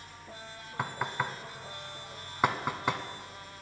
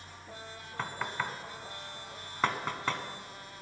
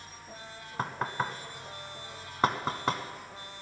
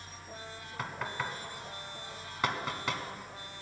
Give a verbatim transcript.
(no speech)